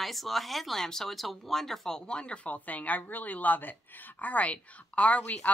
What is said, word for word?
Nice little headlamp. So it's a wonderful, wonderful thing. I really love it. All right. Are we up?